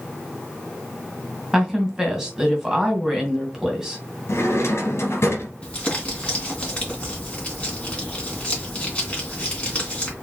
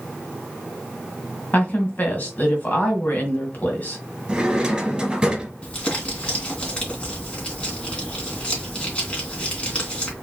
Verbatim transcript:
I confess that if I were in their place,